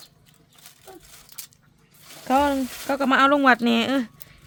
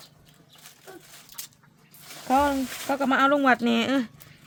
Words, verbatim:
เขาเขาก็มาเอาลงวัดเนี่ยเออ